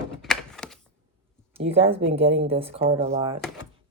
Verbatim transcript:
You guys been getting this card a lot.